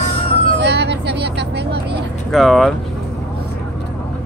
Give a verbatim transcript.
Voy a ver si había café, no había. Cabal.